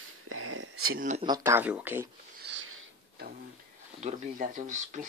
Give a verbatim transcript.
é, ser notável, ok? Então, a durabilidade é um dos principais